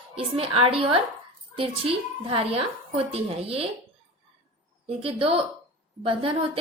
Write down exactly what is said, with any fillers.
इसमें आड़ी और तिरछी धारियां होती हैं। ये इनके दो बंधन होते